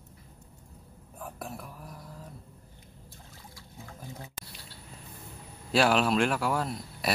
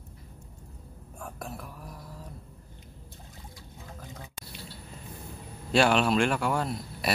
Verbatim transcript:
Makan kawan, makan kawan. Ya alhamdulillah kawan.